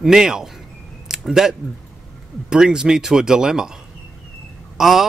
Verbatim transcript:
Now, that brings me to a dilemma. Are